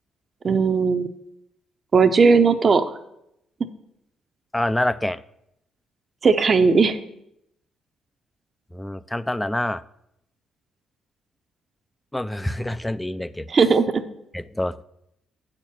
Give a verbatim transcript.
うーん、五重の塔。ああ、奈良県。世界に。うん、簡単だな。まあ、簡単でいいんだけど。えっと、